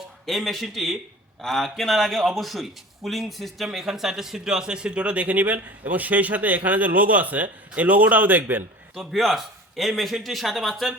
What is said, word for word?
এই মেশিনটি কেনার আগে অবশ্যই কুলিং সিস্টেম এখানে চারটে ছিদ্র আছে, ছিদ্রটা দেখে নেবেন এবং সেই সাথে এখানে যে লোগো আছে এই লোগোটাও দেখবেন। তো ভিউয়ার্স এই মেশিনটির সাথে পাচ্ছেন